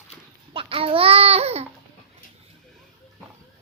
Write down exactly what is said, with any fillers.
Tawa.